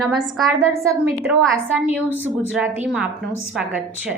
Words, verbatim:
નમસ્કાર દર્શક મિત્રો, આશા ન્યૂઝ ગુજરાતીમાં આપનું સ્વાગત છે।